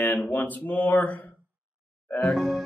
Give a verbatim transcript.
And once more, back.